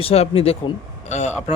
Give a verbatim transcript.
বিষয় আপনি দেখুন আপনার